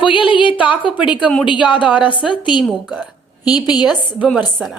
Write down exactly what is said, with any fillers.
புயலையே தாக்குப்பிடிக்க முடியாத அரசு திமுக. இபிஎஸ் விமர்சனம்.